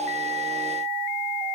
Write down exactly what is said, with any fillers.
(no speech)